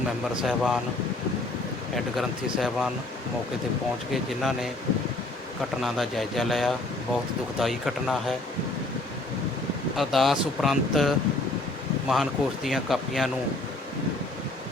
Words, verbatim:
Member ਸਾਹਿਬਾਨ, head ਗ੍ਰੰਥੀ ਸਾਹਿਬਾਨ ਮੌਕੇ 'ਤੇ ਪਹੁੰਚ ਕੇ ਜਿਨ੍ਹਾਂ ਨੇ ਘਟਨਾ ਦਾ ਜਾਇਜ਼ਾ ਲਿਆ। ਬਹੁਤ ਦੁਖਦਾਈ ਘਟਨਾ ਹੈ। ਅਰਦਾਸ ਉਪਰੰਤ ਮਹਾਨ ਕੋਸ਼ ਦੀਆਂ ਕਾਪੀਆਂ ਨੂੰ